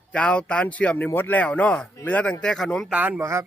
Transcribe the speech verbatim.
เจ้าตาลเชื่อมนี่หมดแล้วเนาะเหลือตั้งแต่ขนมตาลบ่ครับ